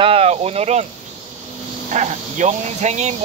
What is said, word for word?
자, 오늘은 영생이